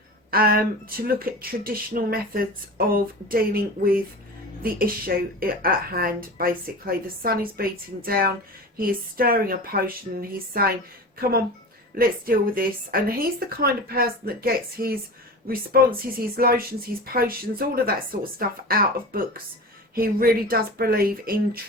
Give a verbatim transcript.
um, to look at traditional methods of dealing with the issue at hand. Basically, the sun is beating down, he is stirring a potion, and he's saying, come on, let's deal with this. And he's the kind of person that gets his responses, his lotions, his potions, all of that sort of stuff out of books. He really does believe in